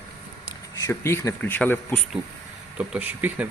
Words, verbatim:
щоб їх не включали впусту. Тобто, щоб їх не